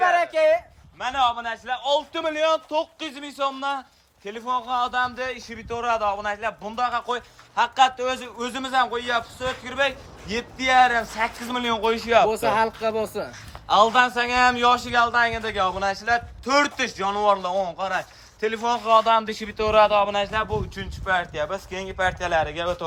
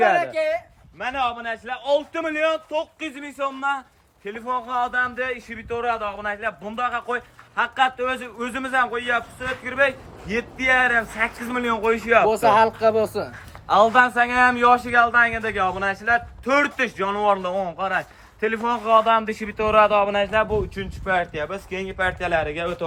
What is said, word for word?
Baraka. Mana obunachilar olti million to'qqiz yuz ming so'mdan telefonga odamda ishi bitoradi obunachilar. Bundaqa qo'y haqiqatda o'zi o'zimiz ham qo'yyapmiz. O'tkirbay yetti yarim sakkiz million qo'yishyapti. Bo'lsa xalqqa bo'lsin. Aldansan ham yoshiga aldangandagi obunachilar to'rtish jonivorlar o'n qarang. Telefonga odamda ishi bitoradi obunachilar. Bu uchinchi partiya. Biz keyingi partiyalariga o'tamiz.